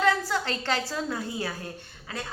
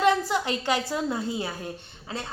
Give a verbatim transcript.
ऐकायचं नाही आहे. आणि